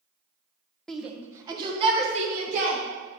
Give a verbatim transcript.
leaving, and you'll never see me again!